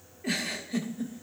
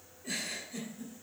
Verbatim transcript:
(no speech)